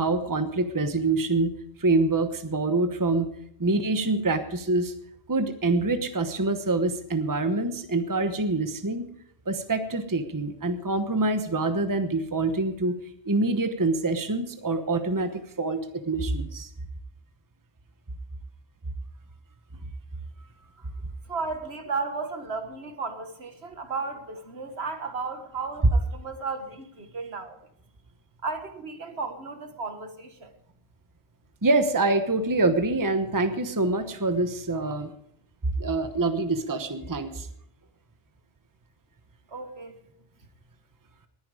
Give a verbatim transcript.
how conflict resolution frameworks borrowed from mediation practices could enrich customer service environments, encouraging listening, perspective taking, and compromise rather than defaulting to immediate concessions or automatic fault admissions. So I believe that was a lovely conversation about business and about how the customers are being treated nowadays. I think we can conclude this conversation. Yes, I totally agree, and thank you so much for this uh, uh, lovely discussion. Thanks. Okay.